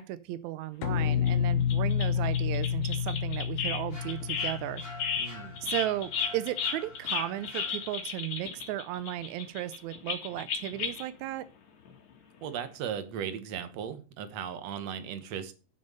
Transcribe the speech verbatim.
with people online and then bring those ideas into something that we could all do together. Mm. So, is it pretty common for people to mix their online interests with local activities like that? Well, that's a great example of how online interest